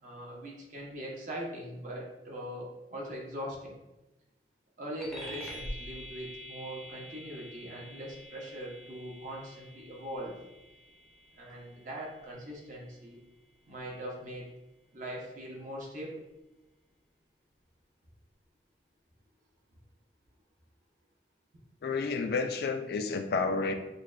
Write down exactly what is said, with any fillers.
uh, which can be exciting but uh, also exhausting. Earlier generations lived with more continuity and less pressure to constantly evolve, and that consistency might have made life feel more stable. Reinvention is empowering